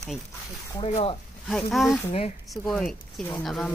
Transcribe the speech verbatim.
はい、これが筋ですね。はい、すごい綺麗なまま。